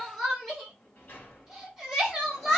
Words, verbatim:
don't love me. They don't love